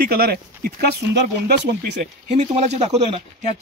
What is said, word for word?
Multi colour आहे, इतका सुंदर गोंडस वन पीस आहे. हे मी तुम्हाला जे दाखवतोय ना, हे